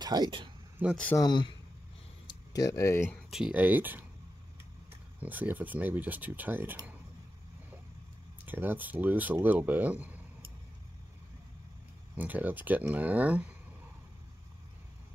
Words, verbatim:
tight. Let's um get a T eight and see if it's maybe just too tight. Okay, that's loose a little bit. Okay, that's getting there.